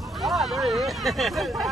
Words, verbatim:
Ah, there he is.